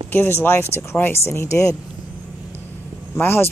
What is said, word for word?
give his life to Christ, and he did. My husband